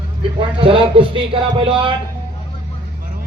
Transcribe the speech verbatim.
चला कुस्ती करा पैलवान.